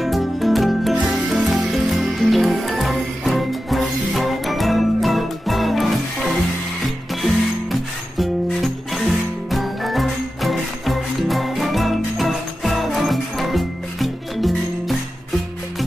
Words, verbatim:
(no speech)